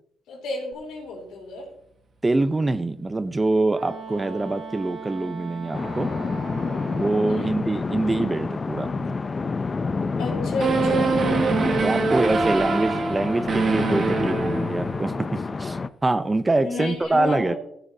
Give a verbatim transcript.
तो तेलुगु नहीं बोलते उधर? तेलुगु नहीं, मतलब जो आपको हैदराबाद के लोकल लोग मिलेंगे आपको, वो हिंदी हिंदी ही बेल्ट है पूरा। अच्छा तो आपको ऐसे लैंग्वेज लैंग्वेज के लिए कोई तकलीफ नहीं होगी आपको। हाँ, उनका एक्सेंट नहीं थोड़ा अलग है।